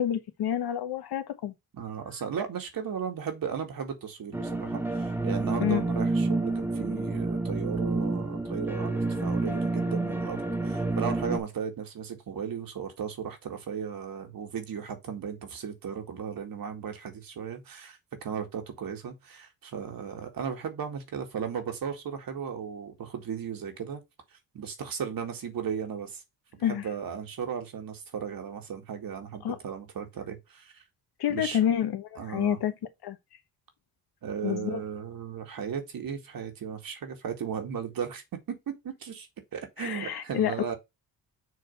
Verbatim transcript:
بالكتمان على أمور حياتكم. آه أص لأ مش كده، أنا باحب أنا باحب التصوير بصراحة، يعني النهارده وأنا رايح الشغل كان في طيارة طايرة على ارتفاع قليل جدًا من الأرض، فأنا أول حاجة عملتها لقيت نفسي ماسك موبايلي وصورتها صورة احترافية وفيديو حتى مبين تفاصيل الطيارة كلها، لأن معايا موبايل حديث شوية، فالكاميرا بتاعته كويسة، فأنا باحب أعمل كده، فلما باصور صورة حلوة أو باخد فيديو زي كده، باستخسر إن أنا أسيبه ليّا أنا بس، فباحب أنشره علشان الناس تتفرج على مثلًا حاجة أنا آه، حبيتها لما اتفرجت عليها. كده مش تمام، إنما آه حياتك لأ. بالضبط. آآ حياتي إيه في حياتي؟ ما فيش حاجة في حياتي مهمة للدرجة إن لأ أنا